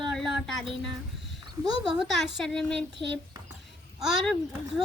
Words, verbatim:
लौटा देना। वो बहुत आश्चर्य में थे और